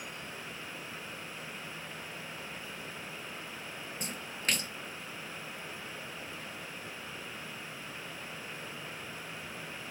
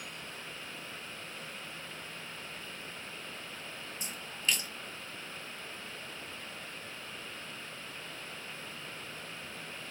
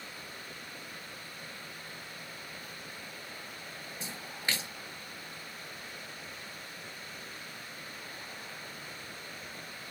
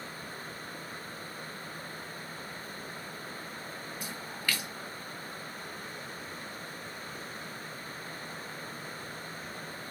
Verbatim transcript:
(no speech)